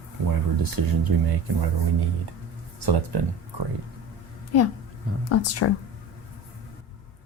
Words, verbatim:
whatever decisions we make and whatever we need. So that's been great. Yeah, uh, that's true.